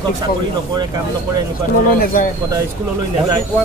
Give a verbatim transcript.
চাকৰি নকৰে কাম নকৰে এনেকুৱা ধৰণৰ স্কুললৈ নাযায়